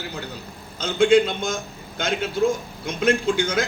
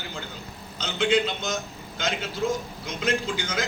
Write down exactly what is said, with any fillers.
ಮಾಡಿದ್ದಾರೆ. ಅದ್ರ ಬಗ್ಗೆ ನಮ್ಮ ಕಾರ್ಯಕರ್ತರು ಕಂಪ್ಲೇಂಟ್ ಕೊಟ್ಟಿದ್ದಾರೆ.